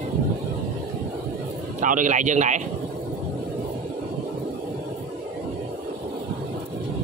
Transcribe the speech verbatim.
Tao đi lại chân này.